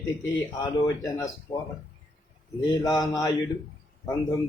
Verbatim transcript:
ఆలోచన స్ఫోర నీలానాయుడు పంతొమ్మిది